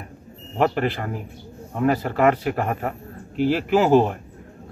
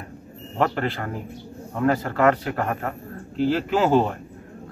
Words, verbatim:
बहुत परेशानी। हमने सरकार से कहा था कि ये क्यों हुआ है,